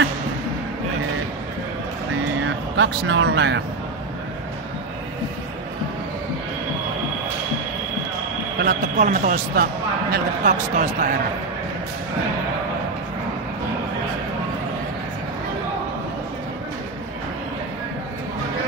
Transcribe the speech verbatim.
kaksi nolla ja pelattu kolmetoista neljäkymmentäkaksi erää.